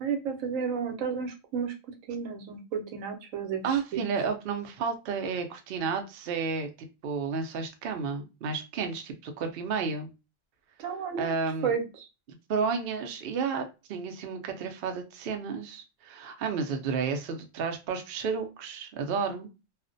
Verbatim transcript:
Olha, para fazer um atrás uns umas cortinas, uns cortinados para fazer Ah, filha, é vestidos. o que não me falta é cortinados, é tipo lençóis de cama, mais pequenos, tipo do corpo e meio. Então, olha, Ahm, perfeito. Fronhas, e ah, tinha assim uma catrefada de cenas. Ai, mas adorei essa do trás para os peixarucos, adoro.